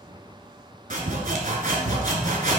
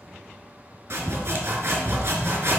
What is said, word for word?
(no speech)